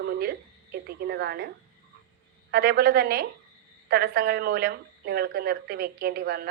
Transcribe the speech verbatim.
മുന്നിൽ എത്തിക്കുന്നതാണ്. അതേപോലെ തന്നെ തടസ്സങ്ങൾ മൂലം നിങ്ങൾക്ക് നിർത്തിവെക്കേണ്ടി വന്ന